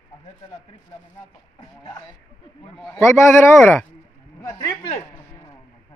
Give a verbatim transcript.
Hacerte la triple amenaza. ¿Cuál vas a hacer ahora? Una triple.